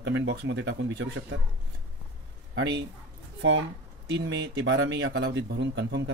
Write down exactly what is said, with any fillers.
Comment बॉक्समध्ये टाकून विचारू शकतात आणि फॉर्म तीन मे ते बारा मे या कालावधीत भरून कन्फर्म करा।